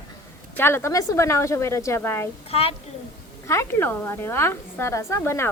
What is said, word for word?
ચાલો તમે શું બનાવો છો ભાઈ રજાભાઈ? ખાટલો. ખાટલો, અરે વાહ, સરસ. હા, બનાવો.